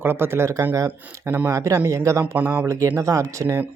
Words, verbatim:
குழப்பத்தில் இருக்காங்க. நம்ம அபிராமி எங்கே தான் போனால், அவளுக்கு என்ன தான் ஆச்சுன்னு